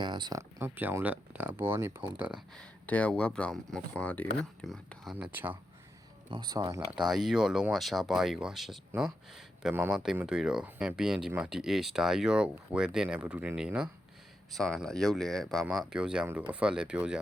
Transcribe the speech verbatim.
အစားနော်ပြောင်းလက်ဒါအပေါ်ကနေဖုံးတက်လာတဲ့ web တော့မခွာသေးဘူးနော်ဒီမှာဒါနှစ်ချောင်းနော်ဆောင်းလာဒါကြီးတော့လုံးဝရှားပါကြီးကွာနော်ဘယ်မှာမှသိမတွေ့တော့ပြီးရင်ဒီမှာဒီ age ဒါကြီးတော့ဝယ်တင်တယ်ဘယ်သူနေနေနော်ဆောင်းလာရုပ်လည်းဘာမှပြောစရာမလို effect လည်းပြောစရာ